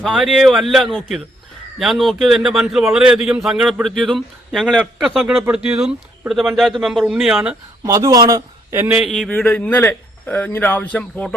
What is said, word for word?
ഭാര്യയോ അല്ല നോക്കിയത്. ഞാൻ നോക്കിയത് എൻ്റെ മനസ്സിൽ വളരെയധികം സങ്കടപ്പെടുത്തിയതും ഞങ്ങളെയൊക്കെ സങ്കടപ്പെടുത്തിയതും ഇവിടുത്തെ പഞ്ചായത്ത് മെമ്പർ ഉണ്ണിയാണ്, മധുവാണ് എന്നെ ഈ വീട് ഇന്നലെ ഇങ്ങനെ ആവശ്യം ഫോട്ടോ